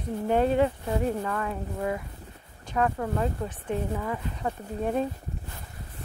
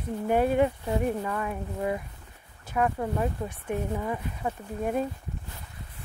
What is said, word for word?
negative thirty-nine where Trapper Mike was staying at at the beginning.